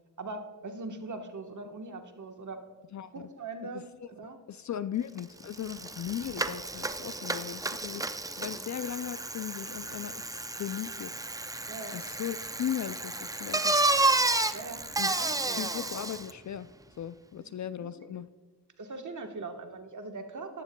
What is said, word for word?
Aber weißt du, so 'n Schulabschluss oder 'n Uniabschluss oder Total. Das Kursende, ist so ne? ist so ermüdend. Es ist einfach müde die ganze Zeit, das aufzunehmen. Bei sehr langweiligen bin ich einfach immer extrem müde. Ja, ja. Das ist so unheimlich, das ist mir einfach Ja, ja. und ich finde so zu arbeiten ist schwer, so oder zu lernen oder was auch immer. Das verstehen halt viele auch einfach nicht. Also, der Körper